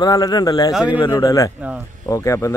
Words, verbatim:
നാളെ ഉണ്ടല്ലേ ശനി പേരുടെ അല്ലേ? ഓക്കെ. അപ്പം